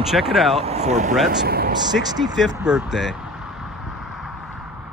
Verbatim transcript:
Check it out for Brett's sixty-fifth birthday.